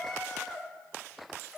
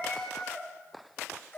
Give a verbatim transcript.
(no speech)